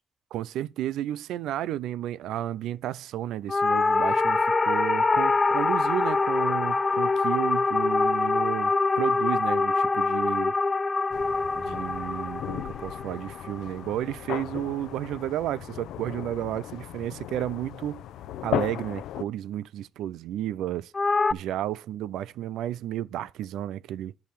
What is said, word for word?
Com certeza, e o cenário, né, a ambientação, né, desse novo Batman ficou, con- conduziu, né, com, com o que o, o menino produz, né, o tipo de, de, como que eu posso falar, de filme, né, igual ele fez o Guardião da Galáxia, só que o Guardião da Galáxia, a diferença é que era muito alegre, né, cores muito explosivas, já o filme do Batman é mais meio darkzão, né, aquele